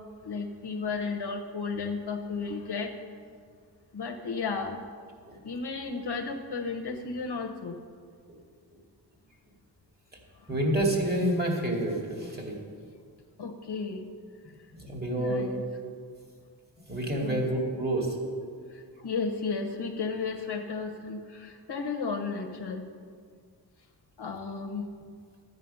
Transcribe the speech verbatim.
like fever and all, cold and cough you will get. But yeah, you may enjoy the winter season also. Winter season is my favorite actually Okay, nice. because we can wear good clothes. Yes, yes, we can wear sweaters and that is all natural. Um,